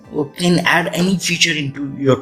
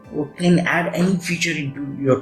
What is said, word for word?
can add any feature into your